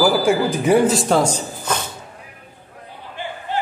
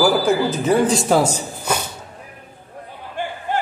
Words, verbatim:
Agora pegou de grande distância.